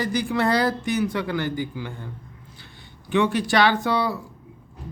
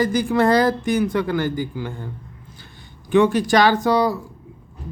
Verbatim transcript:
नज़दीक में है, तीन सौ के नज़दीक में है, क्योंकि चार सौ